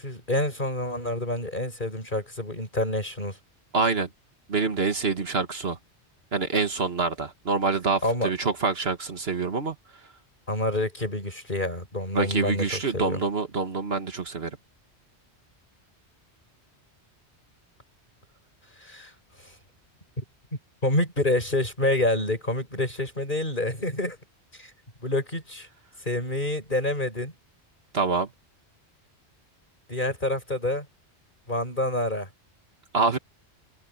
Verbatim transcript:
En son zamanlarda bence en sevdiğim şarkısı bu International. Aynen. Benim de en sevdiğim şarkısı o. Yani en sonlarda. Normalde daha f- Ama tabii çok farklı şarkısını seviyorum ama ama rakibi güçlü ya. Domdom'u rakibi ben de çok güçlü. seviyorum. Domdom'u Domdom'u ben de çok severim. Komik bir eşleşmeye geldi. Komik bir eşleşme değil de. Blok üç sevmeyi denemedin. Tamam. Diğer tarafta da Van'dan ara. Abi